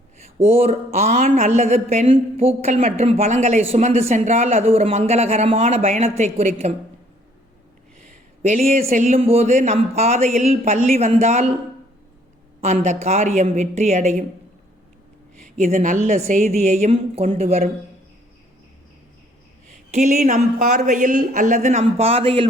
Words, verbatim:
ஓர் ஆண் அல்லது பெண் பூக்கள் மற்றும் பழங்களை சுமந்து சென்றால் அது ஒரு மங்களகரமான பயணத்தை குறிக்கும். வெளியே செல்லும்போது நம் பாதையில் பல்லி வந்தால் அந்த காரியம் வெற்றி அடையும். இது நல்ல செய்தியையும் கொண்டு வரும். கிளி நம் பார்வையில் அல்லது நம் பாதையில்